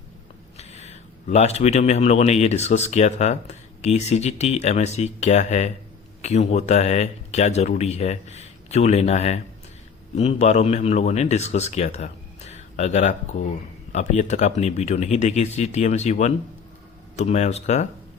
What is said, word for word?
Last video में हम लोगों ने ये डिस्कस किया था कि सीजीटी एमएससी क्या है, क्यों होता है, क्या ज़रूरी है, क्यों लेना है, उन बारों में हम लोगों ने डिस्कस किया था। अगर आपको अभी तक आपने वीडियो नहीं देखी सीजीटी एमएससी वन तो मैं उसका